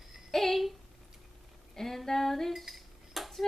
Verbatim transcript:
A and all this